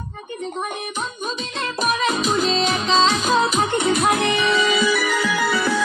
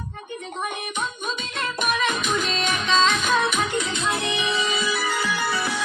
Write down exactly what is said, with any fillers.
ঘরে বন্ধু বিনে পড়া করে একা একা থাকি যে ঘরে।